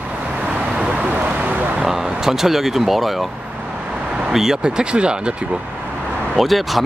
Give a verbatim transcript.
아, 전철역이 좀 멀어요. 이 앞에 택시도 잘 안 잡히고. 어제 밤에